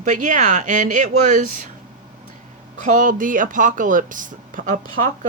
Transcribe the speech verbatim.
but yeah, and it was called the Apocalypse Apocalypse